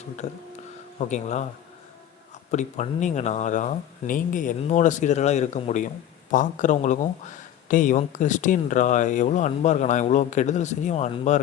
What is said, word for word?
சொல்லிட்டாரு. ஓகேங்களா? அப்படி பண்ணிங்கன்னா தான் நீங்கள் என்னோடய சீடர்களாக இருக்க முடியும். பார்க்குறவங்களுக்கும் டே இவன் கிறிஸ்டின்ரா, எவ்வளோ அன்பாக இருக்கான், நான் இவ்வளோ கெடுதல் செஞ்சு இவன் அன்பாக